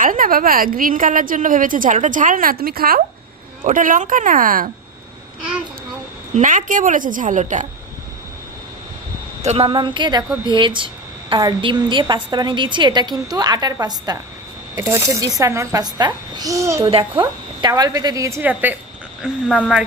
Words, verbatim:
ঝাল না বাবা, গ্রিন কালার জন্য ভেবেছে ঝাল। ওটা ঝাল না, তুমি খাও। ওটা লঙ্কা না। না, কে বলেছে ঝাল ওটা? তো মামামকে দেখো ভেজ আর ডিম দিয়ে পাস্তা বানিয়ে দিয়েছি। এটা কিন্তু আটার পাস্তা, এটা হচ্ছে দিসানোর পাস্তা। তো দেখো টাওয়াল পেতে দিয়েছি যাতে মাম্মার